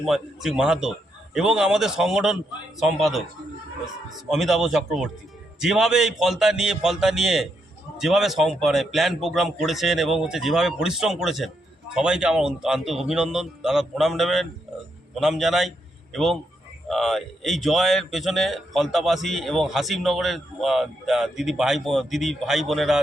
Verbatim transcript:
সিং মাহাতো এবং আমাদের সংগঠন সম্পাদক অমিতাভ চক্রবর্তী যেভাবে এই ফলতা নিয়ে ফলতা নিয়ে যেভাবে মানে প্ল্যান প্রোগ্রাম করেছেন এবং হচ্ছে যেভাবে পরিশ্রম করেছেন সবাইকে আমার আন্তরিক অভিনন্দন, দাদা প্রণাম নেবেন, প্রণাম জানাই। এবং এই জয়ের পেছনে ফলতাবাসী এবং হাসিমনগরের দিদি ভাই দিদি ভাই বোনেরা